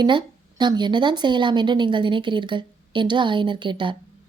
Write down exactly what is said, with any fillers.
பின்னர் நாம் என்னதான் செய்யலாம் என்று நீங்கள் நினைக்கிறீர்கள் என்று ஆயனர் கேட்டார்.